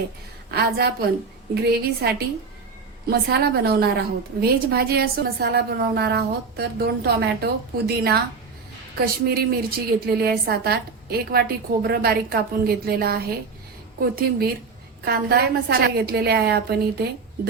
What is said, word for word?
आज आपण ग्रेव्हीसाठी मसाला बनवणार आहोत. व्हेज भाजी असो मसाला बनवणार आहोत. तर दोन टोमॅटो, पुदिना, काश्मीरी मिरची घेतलेली आहे सात आठ, एक वाटी खोबरं बारीक कापून घेतलेलं आहे, कोथिंबीर, कांदा मसाला घेतलेले आहे आपण इथे,